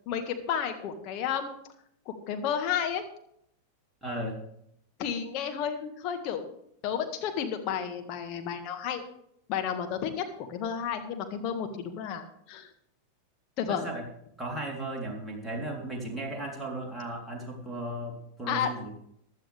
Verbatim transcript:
mấy cái bài của cái um, của cái vơ hai ấy ờ. thì nghe hơi hơi kiểu tớ vẫn chưa tìm được bài bài bài nào hay, bài nào mà tớ thích nhất của cái vơ hai, nhưng mà cái vơ một thì đúng là tuyệt vời. Sao lại có hai vơ nhỉ? Mình thấy là mình chỉ nghe cái Anthropology. À,